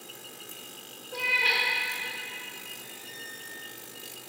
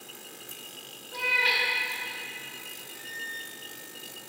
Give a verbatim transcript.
(no speech)